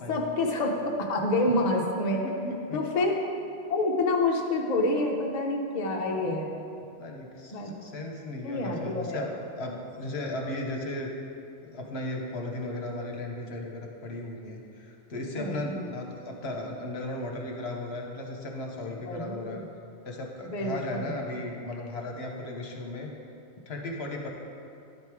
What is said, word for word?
सबके सब आ गए मास्क में, तो फिर वो इतना मुश्किल थोड़ी है, पता नहीं क्या ही है। बस सेंस नहीं है नहीं मतलब आती जैसे है। अब जैसे अब ये जैसे अपना ये पॉलिथीन वगैरह हमारे लैंडफिल साइड वगैरह पड़ी हुई है, तो इससे अपना हम्म। अ, अपना अंडरग्राउंड वाटर भी खराब हो रहा है, प्लस इससे अपना सॉइल भी खराब हो रहा है। वही, जैसे अब क- कहा जाए बिल्कुल। ना, अभी मतलब भारत या पूरे विश्व में थर्टी फोर्टी